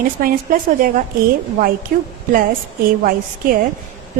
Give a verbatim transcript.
minus minus plus हो जाएगा, ए Y cube plus ए Y square